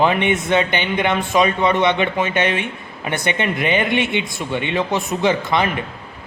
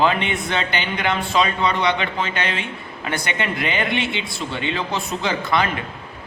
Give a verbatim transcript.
One is ten ગ્રામ સોલ્ટવાળું આગળ point આવ્યું અને સેકન્ડ રેરલી ઇટ સુગર. એ લોકો સુગર ખાંડ